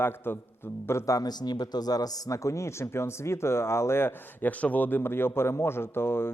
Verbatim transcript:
Так, то британець нібито зараз на коні, чемпіон світу, але якщо Володимир його переможе, то